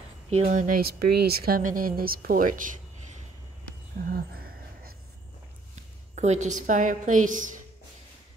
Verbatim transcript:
Feel a nice breeze coming in this porch. Uh, gorgeous fireplace.